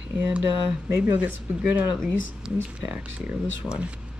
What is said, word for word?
And uh, maybe I'll get something good out of these these packs here. This one.